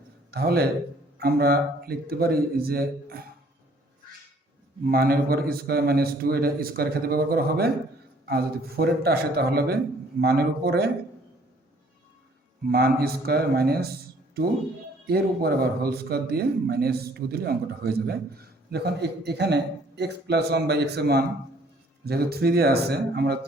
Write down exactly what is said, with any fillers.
তাহলে আমরা লিখতে পারি যে মানের উপর স্কোয়ার মাইনাস টু, এটা স্কোয়ারের ক্ষেত্রে ব্যবহার করা হবে। আর যদি ফোরেরটা আসে তাহলে হবে মানের উপরে মান স্কোয়ার মাইনাস টু, এর উপরে আবার হোল স্কোয়ার দিয়ে মাইনাস টু দিলে অঙ্কটা হয়ে যাবে। দেখুন এখানে এক্স প্লাস ওয়ান বাই এক্সের মান যেহেতু থ্রি দিয়ে আছে, আমরা